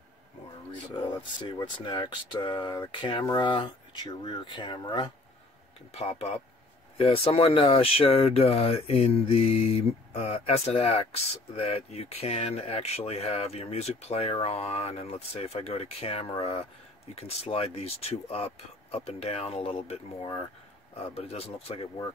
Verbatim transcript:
More readable. So let's see what's next. Uh, the camera, it's your rear camera. Can pop up. Yeah, someone uh, showed uh, in the uh, S N X that you can actually have your music player on, and let's say if I go to camera, you can slide these two up, up and down a little bit more, uh, but it doesn't look like it work